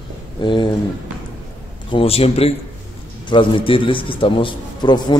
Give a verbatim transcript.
Eh, como siempre, transmitirles que estamos profundamente